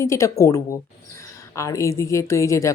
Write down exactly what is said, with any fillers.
যেটা করব। আর এইদিকে তো এই যে দেখো